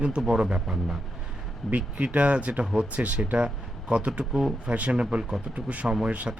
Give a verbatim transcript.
কিন্তু বড় ব্যাপার না, বিক্রিটা যেটা হচ্ছে সেটা কতটুকু ফ্যাশনেবল, কতটুকু সময়ের সাথে